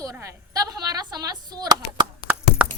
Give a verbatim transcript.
हो रहा है, तब हमारा समाज सो रहा था।